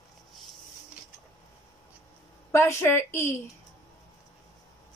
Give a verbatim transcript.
Bashir E.